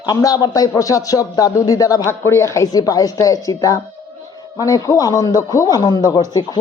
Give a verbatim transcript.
আমরা আবার তাই প্রসাদ সব দাদু দিদারা ভাগ করিয়া খাইছি, পায়েস টায়েস চিতা, মানে খুব আনন্দ খুব আনন্দ করছি।